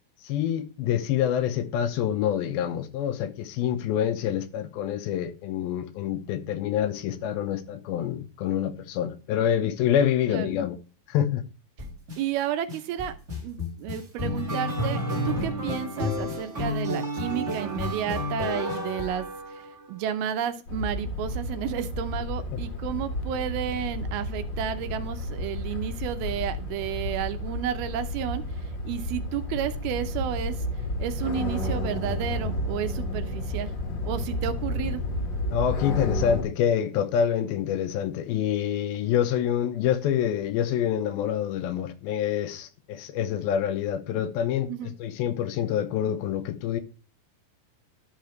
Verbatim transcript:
sí decida dar ese paso o no, digamos, ¿no? O sea, que sí influencia el estar con ese, en, en determinar si estar o no estar con, con una persona. Pero he visto y lo he vivido, Claro. digamos. Y ahora quisiera mm, eh, preguntarte, ¿tú qué piensas acerca de la química inmediata y de las llamadas mariposas en el estómago y cómo pueden afectar, digamos, el inicio de, de alguna relación? Y si tú crees que eso es, es un inicio verdadero o es superficial, o si te ha ocurrido. Oh, qué interesante, qué totalmente interesante. Y yo soy un, yo estoy, de- yo soy un enamorado del amor. Me- es, es- esa es la realidad. Pero también Ujú. estoy cien por ciento de acuerdo con lo que tú dices.